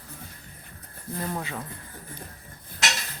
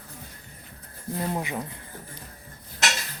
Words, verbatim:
Не можу.